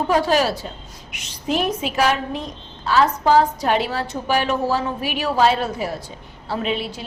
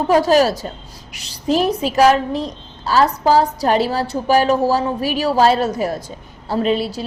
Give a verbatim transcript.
ઉભો થયો છે। સિંહ શિકારની આસપાસ ઝાડીમાં છુપાયેલો હોવાનો વિડીયો વાયરલ થયો છે। અમરેલી જિલ્લા